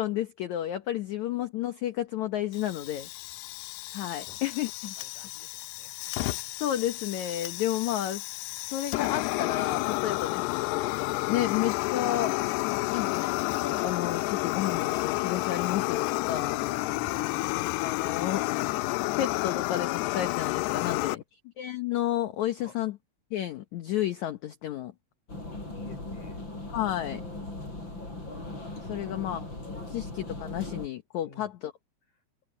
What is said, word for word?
んですけど、やっぱり自分もの生活も大事なので、はい。そうですね。でもまあ、それがあったら、例えばですけど、ね、めっちゃ、あの、ちょっとご飯の気持ちありますよとか、あの、ペットとかでも使えるじゃないですか。なんで、人間のお医者さん兼獣医さんとしても、いいですね。はい。それがまあ、知識とかなしに、こう、パッと